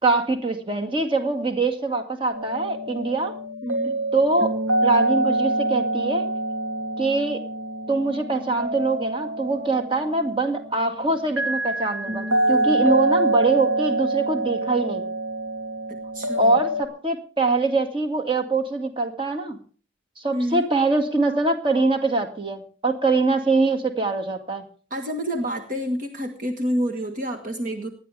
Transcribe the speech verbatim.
काफी ट्विस्ट बहन जी। जब वो विदेश से वापस आता है इंडिया, तो रानी मुखर्जी उससे कहती है कि तुम मुझे पहचान तो लोगे ना? तो वो कहता है मैं बंद आंखों से भी तुम्हें पहचान लूंगा, क्योंकि इन्होंने ना बड़े होके एक दूसरे को देखा ही नहीं। अच्छा। और सबसे पहले जैसे ही वो एयरपोर्ट से निकलता है ना, सबसे पहले उसकी नजर ना करीना पे जाती है, और करीना से ही उसे प्यार हो जाता है। अच्छा, मतलब बातें इनके खत के थ्रू हो रही होती है आपस में एक दूसरे